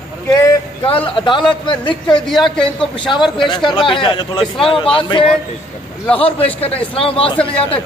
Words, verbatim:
कि कल अदालत में लिख के दिया कि इनको पेशावर पेश करना है, इस्लामाबाद से लाहौर पेश करना है, इस्लामाबाद से ले जाना है।